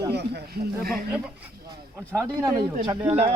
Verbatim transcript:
ਛੱਡ ਹੀ ਨਾ ਲਈ ਛੱਡਿਆ